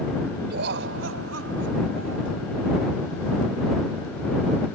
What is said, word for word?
(no speech)